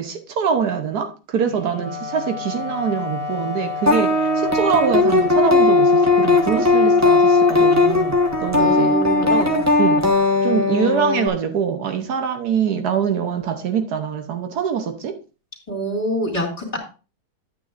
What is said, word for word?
시초라고 해야 되나? 그래서 나는 사실 귀신 나오는 영화 못 보는데 그게 시초라고 해서 한번 찾아본 적이 있었어. 그리고 브루스 윌리스 아저씨가 너무 너무 이제 음, 좀 유명해가지고 아, 이 사람이 나오는 영화는 다 재밌잖아. 그래서 한번 찾아봤었지? 오, 야, 그, 아,